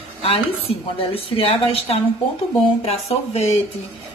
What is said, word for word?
Aí sim, quando ela esfriar, vai estar num ponto bom para sorvete,